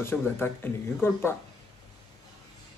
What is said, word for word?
Se vous attaque, elle ne rigole pas.